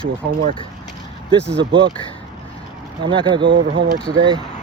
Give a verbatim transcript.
with homework. This is a book. I'm not going to go over homework today.